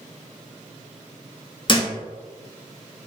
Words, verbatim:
(no speech)